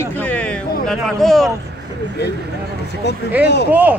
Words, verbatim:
Un atracor. El, se compre un post.